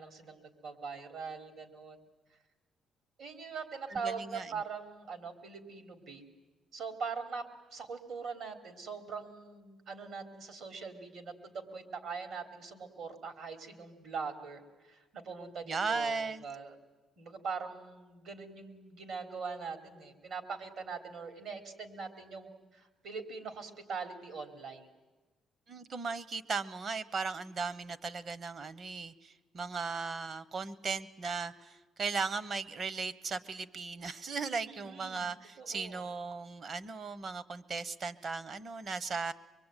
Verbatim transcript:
Lang silang nagva-viral gano'n. Ayun yung mga Ang tinatawag galing na nga, eh. parang ano, Filipino bait. So, parang nap sa kultura natin sobrang ano natin sa social media na to the point na kaya nating sumuporta kahit sinong vlogger na pumunta dito, Yes. kumbaga kumbaga parang gano'n yung ginagawa natin, eh, pinapakita natin or ine-extend natin yung Filipino hospitality online. Hmm, kung makikita mo nga, eh, parang ang dami na talaga ng ano, eh, mga content na kailangan may relate sa Pilipinas. Like yung mga Mm, totoo. sinong ano, mga contestant ang ano, nasa